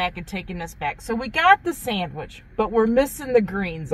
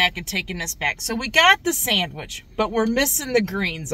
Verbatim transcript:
back and taking us back. So we got the sandwich, but we're missing the greens.